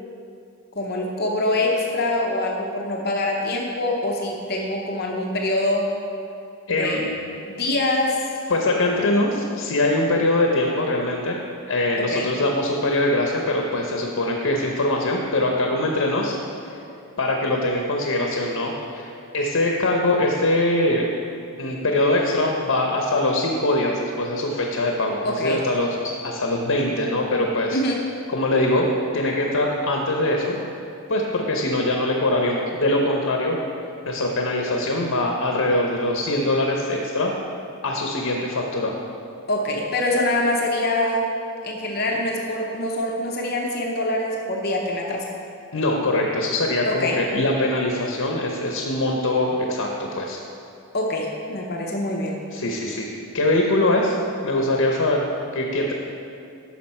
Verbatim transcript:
como el cobro extra o algo por no pagar a tiempo, o si tengo como algún periodo de eh, días. Pues acá entre nos, si hay un periodo de tiempo realmente. Eh, nosotros damos un periodo de gracia, pero pues se supone que es información, pero acá como entre nos, para que lo tenga en consideración, ¿no? Este cargo, este mm, periodo extra va hasta los cinco días después de su fecha de pago, es decir, hasta los, hasta los veinte, ¿no? Pero pues, uh-huh. como le digo, tiene que entrar antes de eso, pues porque si no ya no le cobraríamos. De lo contrario, nuestra penalización va alrededor de los cien dólares extra a su siguiente factura. Ok, pero eso nada más sería, en general, no, es por, no, son, no serían cien dólares por día que me atrasa. No, correcto, eso sería como okay. que la penalización es, es un monto exacto, pues. Ok, me parece muy bien. Sí, sí, sí. ¿Qué vehículo es? Me gustaría saber qué quiere.